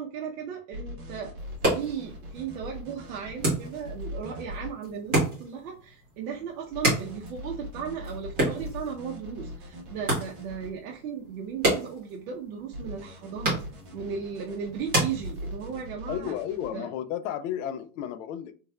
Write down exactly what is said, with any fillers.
كده كده انت في في توجه عام كده، رأي عام عند الناس كلها ان احنا اصلا الديفولت بتاعنا او الافتراضي بتاعنا هو الدروس. ده ده ده يا اخي اليومين دول بقوا بيبداوا الدروس من الحضانه، من ال من البري كي جي، اللي هو يا جماعه ايوه ايوه ما ده هو ده تعبير، انا ما انا بقول لك